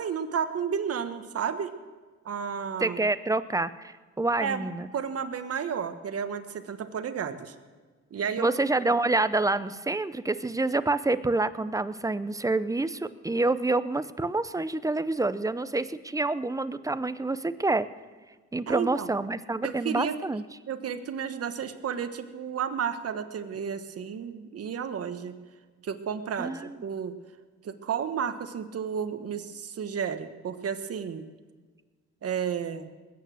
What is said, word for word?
e não tá combinando, sabe? Ah, Você quer trocar. Uai, é, menina. por uma bem maior, queria uma de setenta polegadas. E aí eu, Você já deu uma olhada lá no centro? Que esses dias eu passei por lá quando estava saindo do serviço e eu vi algumas promoções de televisores. Eu não sei se tinha alguma do tamanho que você quer em promoção, então, mas estava eu tendo queria, bastante. eu queria que tu me ajudasse a escolher, tipo, a marca da T V, assim, e a loja que eu comprar, tipo, que, qual marca, assim, tu me sugere? Porque, assim, é,